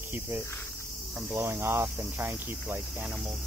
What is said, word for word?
keep it from blowing off and try and keep like animals